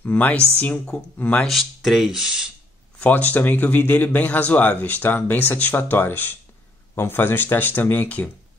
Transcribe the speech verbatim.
mais cinco, mais três. Fotos também que eu vi dele bem razoáveis, tá? Bem satisfatórias. Vamos fazer uns testes também aqui.